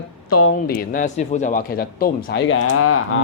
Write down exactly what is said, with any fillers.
當年咧，師傅就話其實都唔使嘅嚇。